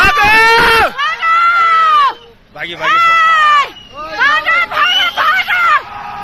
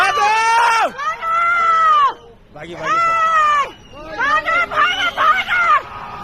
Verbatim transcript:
भागी भागी सर